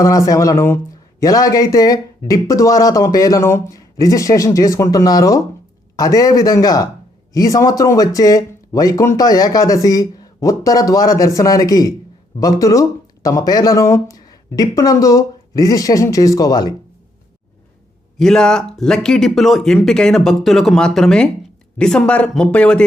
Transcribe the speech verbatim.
సాధనా సేవలను ఎలాగైతే డిప్ ద్వారా తమ పేర్లను రిజిస్ట్రేషన్ చేసుకుంటున్నారో అదేవిధంగా ఈ సంవత్సరం వచ్చే వైకుంఠ ఏకాదశి ఉత్తర ద్వార దర్శనానికి భక్తులు తమ పేర్లను డిప్ నందు రిజిస్ట్రేషన్ చేసుకోవాలి. ఇలా లక్కీ డిప్లో ఎంపికైన భక్తులకు మాత్రమే డిసెంబర్ ముప్పైవ తేదీ